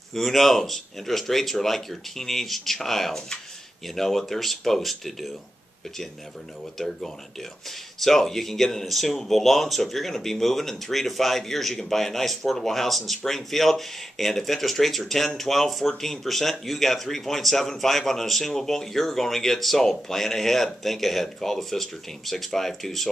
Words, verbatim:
Who knows? Interest rates are like your teenage child. You know what they're supposed to do, but you never know what they're going to do. So you can get an assumable loan. So if you're going to be moving in three to five years, you can buy a nice affordable house in Springfield. And if interest rates are ten, twelve, fourteen percent, you got three point seven five on an assumable, you're going to get sold. Plan ahead. Think ahead. Call the Pfister team, six five two, S O L D.